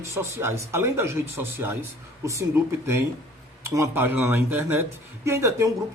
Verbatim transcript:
sociais. Além das redes sociais, o Sindup tem uma página na internet e ainda tem um grupo